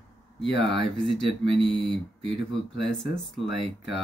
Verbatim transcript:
Yeah, I visited many beautiful places like uh,